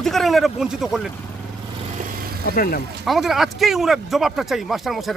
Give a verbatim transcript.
অধিকারে ওনারা বঞ্চিত করলেন। আপনার নাম? আমাদের আজকেই ওনার জবাবটা চাই মাস্টার মশাই।